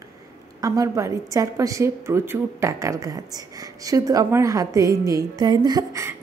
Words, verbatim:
আমার বাড়ির চারপাশে প্রচুর টাকার গাছ, শুধু আমার হাতেই নেই, তাই না?